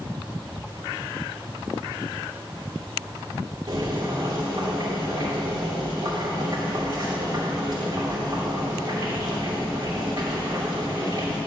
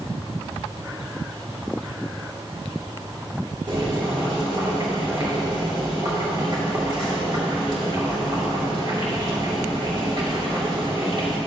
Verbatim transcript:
(no speech)